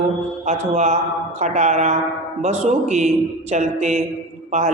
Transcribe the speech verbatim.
अथवा खटारा बसों के चलते